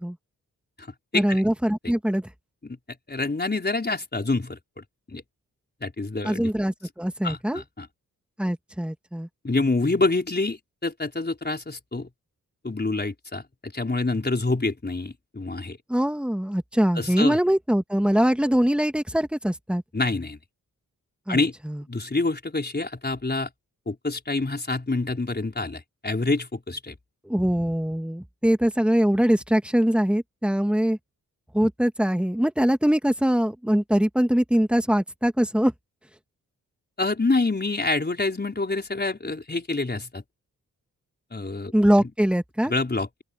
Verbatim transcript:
असतो. हां, ते खरं आहे. रंग फरक ते नाही पडत. अं, अ, रंगाने जरा जास्त अजून फरक पडतो. म्हणजे दॅट इस द अजून त्रास डिफरन्स. होतो असं आहे हां, का? हां, हां. अच्छा, अच्छा. म्हणजे मूव्ही बघितली तर त्याचा जो त्रास असतो, तो ब्लू लाईटचा त्याच्यामुळे नंतर झोप येत नाही किंवा हे. हां, अच्छा. हे तसं मला माहीत नव्हतं. मला वाटलं दोन्ही लाईट एकसारखेच असतात. नाही, नाही, नाही. आणि अच्छा. दुसरी गोष्ट कशी आहे, आता आपला फोकस टाईम हा सात मिनिटांपर्यंत आलाय. Average focus time. हो. ते तर सगळं एवढं डिस्ट्रॅक्शन्स आहेत त्यामुळे होतच आहे. मग त्याला तुम्ही कसं पण तरी पण तुम्ही तीन तास वाचता कसं? अ, नाही मी ॲडव्हर्टाइजमेंट वगैरे सगळ्या अ, हे केलेले असतात. अ, ब्लॉक केलेत का? सगळं ब्लॉक